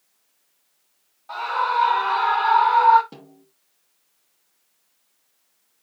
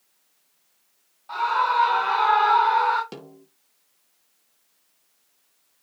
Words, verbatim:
(no speech)